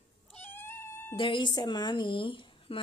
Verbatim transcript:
There is a mommy.